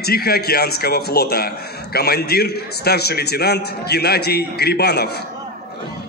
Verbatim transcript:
Тихоокеанского флота, командир старший лейтенант Геннадий Грибанов.